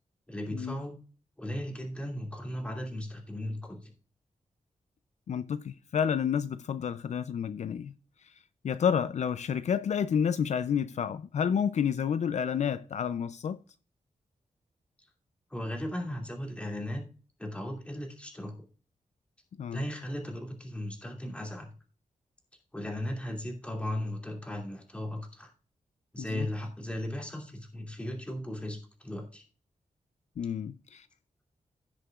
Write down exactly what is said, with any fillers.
اللي مم. بيدفعوا قليل جدا مقارنة بعدد المستخدمين الكلي. منطقي، فعلًا الناس بتفضّل الخدمات المجانية. يا ترى لو الشركات لقت الناس مش عايزين يدفعوا، هل ممكن يزوّدوا الإعلانات على المنصات؟ هو غالبا هتزود الإعلانات لتعوض قلة الاشتراكات، ده آه. هيخلي تجربة المستخدم أزعج، والإعلانات هتزيد طبعا وتقطع المحتوى أكتر، زي اللي ح- بالضبط. زي اللي بيحصل في في في يوتيوب وفيسبوك دلوقتي. إمم.